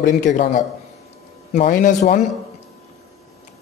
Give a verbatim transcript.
அப்படின்னு கேட்குறாங்க. Minus one